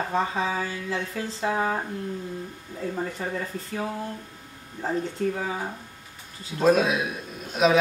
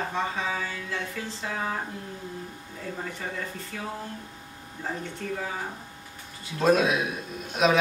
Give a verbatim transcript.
Las bajas en la defensa, el malestar de la afición, la directiva... Bueno, eh, la verdad